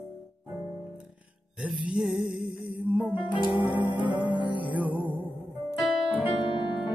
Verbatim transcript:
Les vieux moments